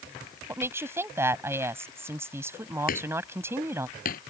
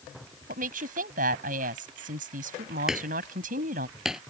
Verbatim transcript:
What makes you think that? I asked, since these foot marks are not continued on.